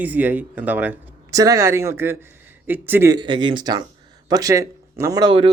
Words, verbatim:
ഈസിയായി എന്താ പറയുക ചില കാര്യങ്ങൾക്ക് ഇച്ചിരി എഗെയിൻസ്റ്റാണ്. പക്ഷേ നമ്മുടെ ഒരു